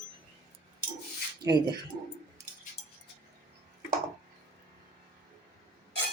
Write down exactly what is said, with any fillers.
এই দেখো